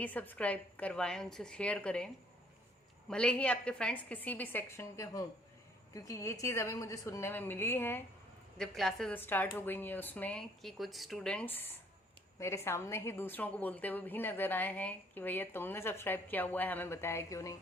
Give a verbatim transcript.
Subscribe करवाएं, उनसे share करें, भले ही आपके फ्रेंड्स किसी भी सेक्शन के हों, क्योंकि ये चीज़ अभी मुझे सुनने में मिली है जब क्लासेस स्टार्ट हो गई हैं उसमें कि कुछ स्टूडेंट्स मेरे सामने ही दूसरों को बोलते हुए भी नज़र आए हैं कि भैया तुमने सब्सक्राइब किया हुआ है, हमें बताया क्यों नहीं।